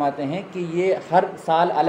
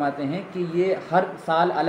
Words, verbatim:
आते हैं कि ये हर साल अलग